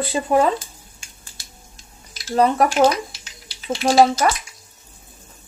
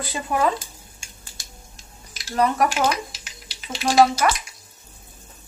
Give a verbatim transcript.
সরষে ফোড়ন, লঙ্কা ফোড়ন, শুকনো লঙ্কা,